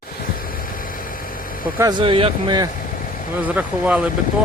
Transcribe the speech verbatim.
Показую, як ми розрахували бетон.